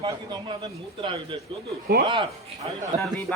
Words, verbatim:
બાકી તો હમણાં તને મૂત્ર આવી જશે.